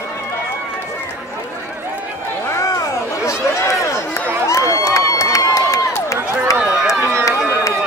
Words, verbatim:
Wow, look at that.